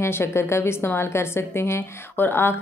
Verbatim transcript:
हैं, शक्कर का भी इस्तेमाल कर सकते हैं। और आखिर